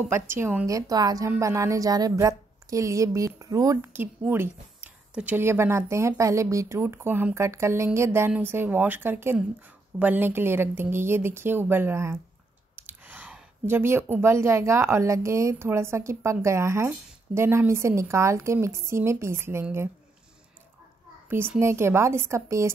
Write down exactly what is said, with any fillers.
बच्चे होंगे तो आज हम बनाने जा रहे हैं व्रत के लिए बीटरूट की पूड़ी। तो चलिए बनाते हैं। पहले बीटरूट को हम कट कर लेंगे, देन उसे वॉश करके उबलने के लिए रख देंगे। ये देखिए उबल रहा है। जब ये उबल जाएगा और लगे थोड़ा सा कि पक गया है, देन हम इसे निकाल के मिक्सी में पीस लेंगे। पीसने के बाद इसका पेस्ट